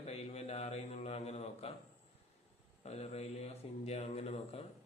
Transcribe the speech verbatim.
Railway diary എന്നുള്ള അങ്ങനെ നോക്കാം, അതിൽ റെയിൽവേ ഓഫ് ഇന്ത്യ അങ്ങനെ നോക്കാം.